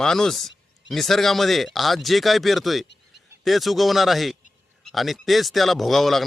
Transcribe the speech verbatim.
माणूस निसर्गामध्ये आज जे काय पेरतोय तेच उगवणार आहे आणि तेच त्याला भोगावं लागणार.